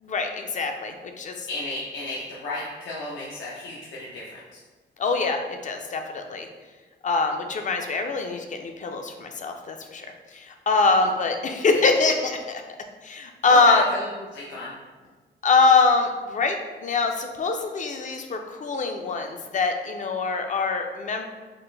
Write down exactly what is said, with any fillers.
Right, exactly, which is And a and a the right pillow makes a huge bit of difference. Oh, yeah, it does, definitely. Um, which reminds me, I really need to get new pillows for myself, that's for sure. Um, but What kind of um pillow do you sleep on? um, right now, supposedly these were cooling ones that, you know, are are mem